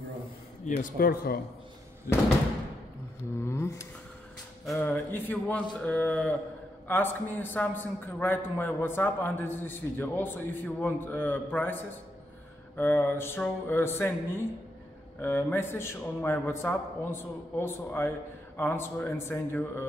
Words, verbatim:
Yes, Perho. Mm-hmm. uh, if you want, uh, ask me something, write to my WhatsApp under this video. Also, if you want uh, prices, uh, show, uh, send me a message on my WhatsApp. Also, also I answer and send you. Uh,